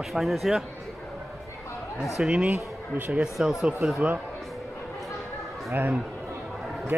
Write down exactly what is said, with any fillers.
Watchfinders here, and Cellini, which I guess sells Salford as well, and